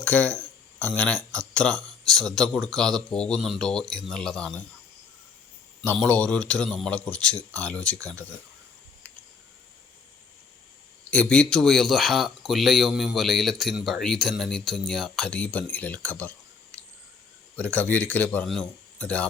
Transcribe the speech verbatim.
ഒക്കെ അങ്ങനെ അത്ര ശ്രദ്ധ കൊടുക്കാതെ പോകുന്നുണ്ടോ എന്നുള്ളതാണ് നമ്മൾ ഓരോരുത്തരും നമ്മളെക്കുറിച്ച് ആലോചിക്കേണ്ടത്. എബീത്തു വയദ്ഹ കുല്ല യൗമിൻ വലൈലത്തിൻ ബഈദൻ അനി ദുനിയ ഖരീബൻ ഇലൽ ഖബർ. ഒരു കവി ഒരിക്കൽ പറഞ്ഞു, രാ